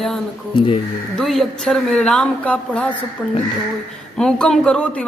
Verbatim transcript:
को दुई अक्षर मेरे राम का पढ़ा सो पंडित हो मुकम करो